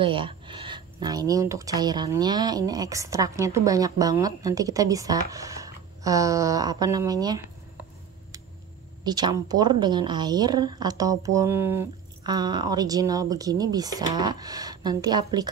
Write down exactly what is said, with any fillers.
ya. Nah ini untuk cairannya, ini ekstraknya tuh banyak banget. Nanti kita bisa uh, apa namanya dicampur dengan air ataupun uh, original begini bisa. Nanti aplikasi